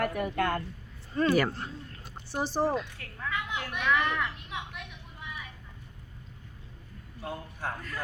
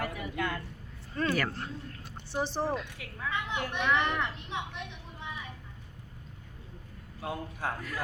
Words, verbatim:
เจอกันเยี่ยมสู้ๆเก่งมากเก่งมากต้องถาม